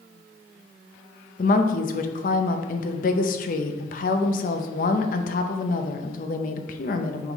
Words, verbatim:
The monkeys were to climb up into the biggest tree and pile themselves one on top of another until they made a pyramid of